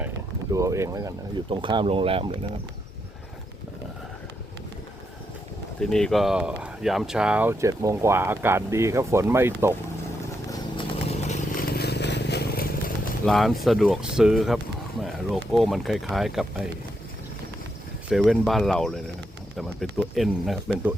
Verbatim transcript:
ดูเอาเองแล้วกันนะอยู่ตรงข้ามโรงแรมเลยนะครับที่นี่ก็ยามเช้าเจ็ดโมงกว่าอากาศดีครับฝนไม่ตกร้านสะดวกซื้อครับโลโก้มันคล้ายๆกับไอเซเว่นบ้านเราเลยนะครับแต่มันเป็นตัว N นะครับเป็นตัว